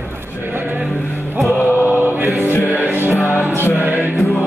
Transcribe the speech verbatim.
Powiedz, gdzieś nam